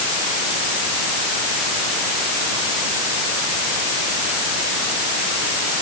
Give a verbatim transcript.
(no speech)